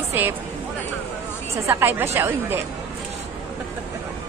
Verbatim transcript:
Isip, sasakay ba siya o hindi?